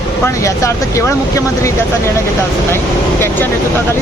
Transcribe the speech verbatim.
पण याचा अर्थ केवळ मुख्यमंत्री त्याचा निर्णय घेतात असं नाही. त्यांच्या नेतृत्वाखाली